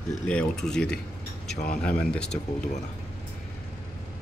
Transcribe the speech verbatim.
L otuz yedi. Çağan hemen destek oldu bana.